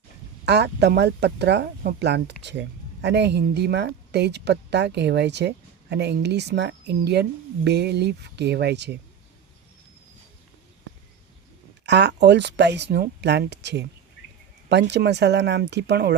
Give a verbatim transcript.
આ તમાલપત્રનો પ્લાન્ટ છે અને હિન્દીમાં તેજપત્તા કહેવાય છે અને ઇંગ્લિશમાં ઇન્ડિયન બે લીફ કહેવાય છે. આ ઓલ સ્પાઇસનું પ્લાન્ટ છે. પંચ મસાલા નામથી પણ ઓળખ